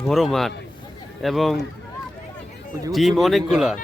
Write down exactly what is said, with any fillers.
বড় মাঠ এবং টিম অনেকগুলা।